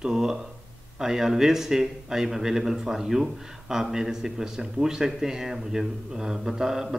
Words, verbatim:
तो I always say I am available for you. आप मेरे से क्वेश्चन पूछ सकते हैं, मुझे बता